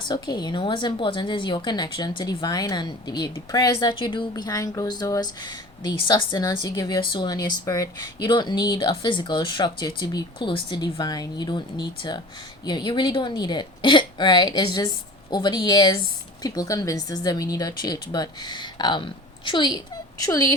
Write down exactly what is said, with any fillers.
It's okay. You know, what's important is your connection to divine, and the, the prayers that you do behind closed doors, the sustenance you give your soul and your spirit. You don't need a physical structure to be close to divine. You don't need to, you, you really don't need it, right? It's just over the years, people convinced us that we need a church, but um, truly, truly,